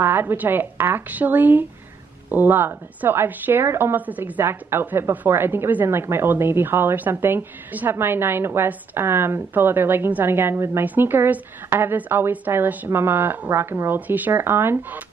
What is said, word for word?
which I actually love. So I've shared almost this exact outfit before. I think it was in like my Old Navy haul or something. I just have my Nine West um, full leather leggings on again with my sneakers. I have this Always Stylish Mama rock and roll t-shirt on.